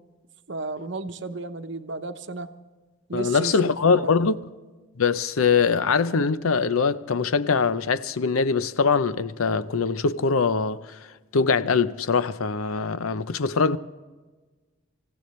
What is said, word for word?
فرونالدو ساب ريال مدريد بعدها بسنه. ميسي نفس ساب الحوار برضو. بس آه، عارف ان انت اللي هو كمشجع مش عايز تسيب النادي، بس طبعا انت كنا بنشوف كرة توجع القلب بصراحة، فما كنتش بتفرج